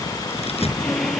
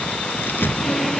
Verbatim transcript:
(no speech)